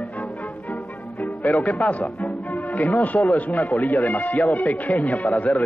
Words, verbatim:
Pero ¿qué pasa? Que no solo es una colilla demasiado pequeña para ser